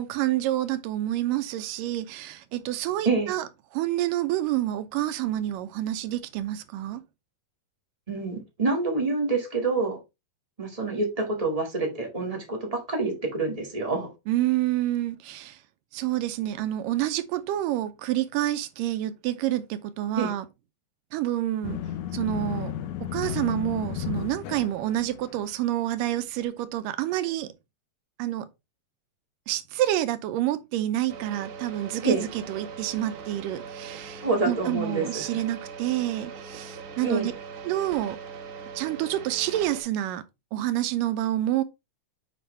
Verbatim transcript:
感情だと思いますし、えっと、そういっええ。た本音の部分はお母様にはお話しできてますか？うん、何度も言うんですけど、ま、その言ったことを忘れて、同じことばっかり言ってくるんですよ。うーん、そうですね。あの、同じことを繰り返して言ってくるってことええ、は、多分、その、お母様も、その、何回も同じことを、その話題をすることがあまり、あの、失礼だと思っていないから、多分ずけずええ、けと言ってしまっているそうだとのか思うんです。もしれなくて、なので、ええ、一度ちゃんとちょっとシリアスなお話の場を設